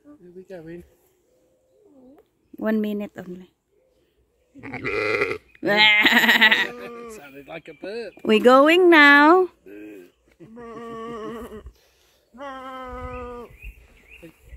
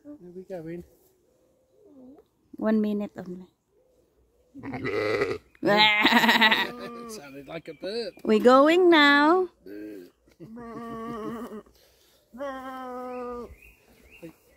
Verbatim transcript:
Here we go in. One minute only. It sounded like a burp. We're going now.